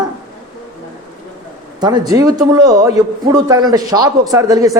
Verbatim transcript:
తన జీవితంలో ఎప్పుడు తగిలిన షాక్ ఒకసారి కలిగేసరికి